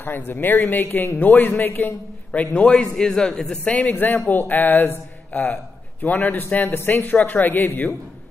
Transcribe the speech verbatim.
kinds of merrymaking, noise making, right? Noise is a, it's the same example as, uh, if you want to understand the same structure I gave you,